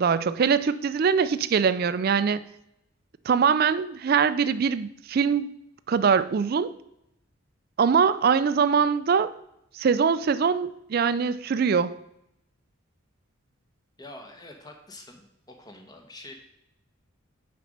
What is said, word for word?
daha çok. Hele Türk dizilerine hiç gelemiyorum. Yani tamamen her biri bir film kadar uzun ama aynı zamanda sezon sezon yani sürüyor. Ya evet haklısın o konuda. Bir şey